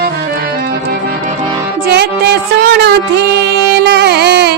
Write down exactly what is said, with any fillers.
जेते सुनो थी